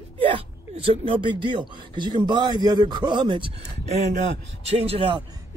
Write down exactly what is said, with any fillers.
Yeah, it's a, no big deal because you can buy the other grommets and uh, change it out.